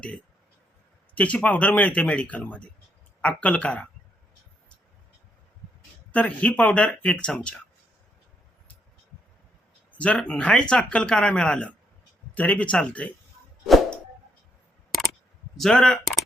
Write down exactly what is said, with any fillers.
ते त्याची पावडर मिळते मेडिकलमध्ये, अक्कलकारा. तर ही पावडर एक चमचा. जर नाहीच अक्कलकारा मिळालं तरी बी चालतंय. जर